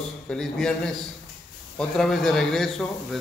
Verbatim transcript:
Feliz viernes, otra vez de regreso.